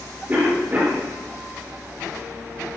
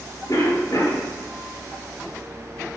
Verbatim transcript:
(no speech)